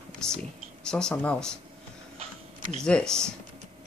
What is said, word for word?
Let's see. I saw something else. What is this?